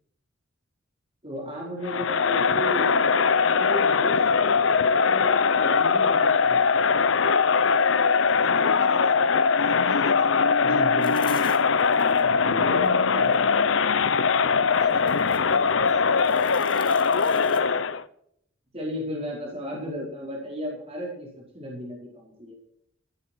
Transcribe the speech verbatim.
So I'm available to take this any of the aspect. If any of the beliefs don't align चलिए फिर मैं अपना सवाल भी करता हूँ। बताइए, आप भारत की सबसे लंबी नदी कौन सी है?